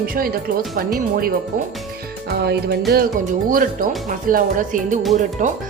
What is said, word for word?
நிமிஷம் இதை க்ளோஸ் பண்ணி மூடி வைப்போம். இது வந்து கொஞ்சம் ஊறட்டும், மசாலாவோட சேர்ந்து ஊறட்டும்.